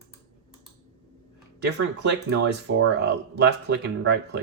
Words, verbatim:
Different click noise for uh, left click and right click.